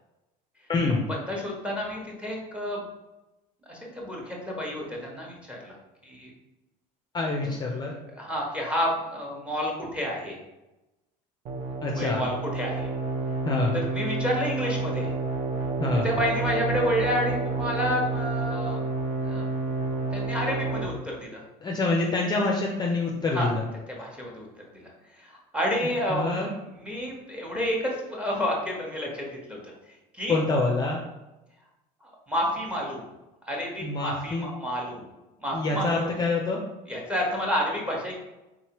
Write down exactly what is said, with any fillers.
मग हं. पत्ता शोधताना मी तिथे एक अ, असे त्या बुरख्यातल्या बाई होत्या त्यांना विचारलं, की काय विचारलं? हां, की हा अ, मॉल कुठे आहे? मुंबई अच्छा. मॉल कुठे आहे? हां. तर मी विचारलं इंग्लिशमध्ये. तर त्या हां. बाईंनी माझ्याकडे वळल्या आणि मला अ, अ, त्यांनी अरेबिकमध्ये उत्तर दिलं. अच्छा, म्हणजे त्यांच्या भाषेत त्यांनी उत्तर हां, दिलं. त्यांच्या भाषेमध्ये उत्तर दिलं. आणि अ, मग मी एवढं एकच अ, वाक्य कमी लक्षात घेतलं होतं, की कोणता वाला? माफी मालूम, अरेबिक माफी माफी मा मालूम, माफी याचा अर्थ मालूम. काय होतो? याचा अर्थ मला अरेबिक भाषा